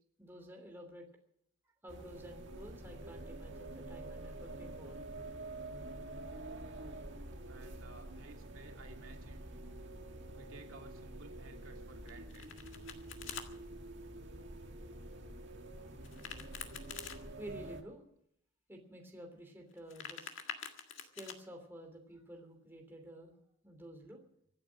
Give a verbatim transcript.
Those are elaborate outdoors and rules. I can't imagine the time and effort involved. And uh, hairspray, I imagine we take our simple haircuts for granted. We really do. It makes you appreciate uh, the skills of uh, the people who created uh, those look.